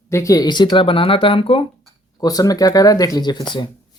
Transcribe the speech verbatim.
देखिए इसी तरह बनाना था हमको। क्वेश्चन में क्या कह रहा है देख लीजिए फिर से।